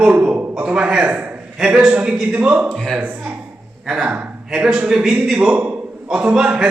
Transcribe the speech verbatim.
বলবো অথবা হ্যাজ, হ্যাভের সঙ্গে কি দিব? হ্যাজ, হ্যাঁ না, হ্যাভের সঙ্গে বিন দিব অথবা